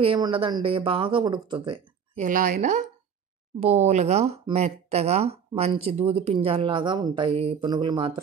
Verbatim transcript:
ఏముండదండి, బాగా ఉడుకుతుంది. ఎలా అయినా బోలుగా మెత్తగా మంచి దూది పింజాల్లాగా ఉంటాయి పునుగులు మాత్రం.